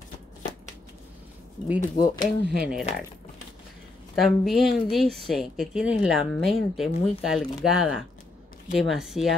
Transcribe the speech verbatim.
Virgo en general. También dice que tienes la mente muy cargada, demasiado